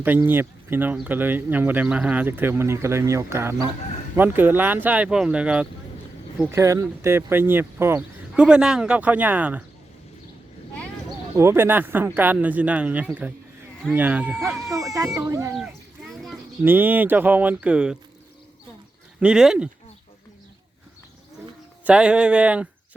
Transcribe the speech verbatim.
ไปเงียบพี่น้องก็เลยยังไม่ได้มาหาจากเธอวันนี้ก็เลยมีโอกาสเนาะวันเกิดร้านใช่พ่อมเลยก็ผูกแขนเตะไปเงียบพ่อมคือไปนั่งกับข้าวหญ้านะโอ้ไปนั่งทำกันนะสินั่งยังไงหญ้าจ้ะนี่เจ้าของวันเกิดนี่เด้นใช่เฮ้ยแวง